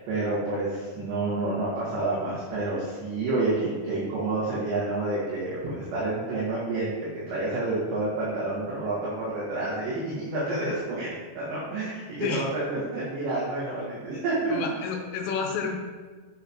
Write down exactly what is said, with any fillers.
pero pues no no no ha pasado a más. Pero sí, oye, qué qué incómodo sería, ¿no? De que, pues, estar en pleno ambiente, que traigas el todo el pantalón roto por detrás y y no te des cuenta, ¿no? Y que solo te te estén mirando y nomás y Eso eso va a ser